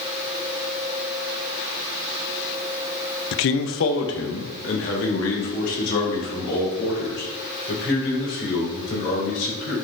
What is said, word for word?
The king followed him, and having reinforced his army from all quarters, appeared in the field with an army superior